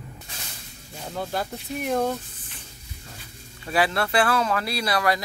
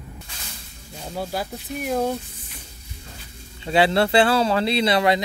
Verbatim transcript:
Y'all know Doctor Teals. I got enough at home. I don't need none right now.